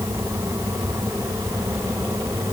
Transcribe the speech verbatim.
(no speech)